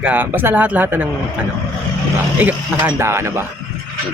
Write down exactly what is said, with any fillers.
ka basta lahat-lahat na ng ano, 'di ba? Ikaw, nakahanda ka na ba?